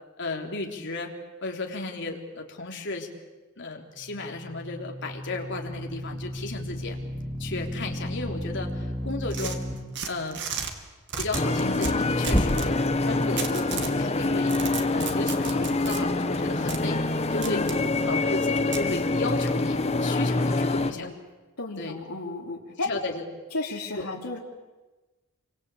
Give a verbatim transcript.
呃，绿植，或者说看见你的同事，呃，新买的什么这个摆件儿挂在那个地方，就提醒自己去看一下。因为我觉得工作中，呃，比较好提醒自己确实专注的肯定会影响，尤其是到了我觉得很累，就对，呃，对自己的这个要求你、需求你去动一下，都一样，对，嗯嗯，哎，需要在这确实是哈，就是